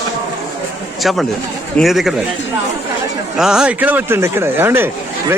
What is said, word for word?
చెప్పండి, మీరు ఇక్కడ ఇక్కడ పెట్టండి. ఇక్కడ ఏమండి